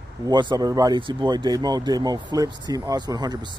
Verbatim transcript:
What's up, everybody? It's your boy Damo, Damo Flips, Team Us one hundred percent.